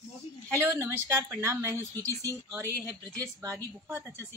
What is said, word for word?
Hello नमस्कार प्रणाम, मैं हूँ स्वीटी सिंह और ये है ब्रजेश बागी। बहुत अच्छा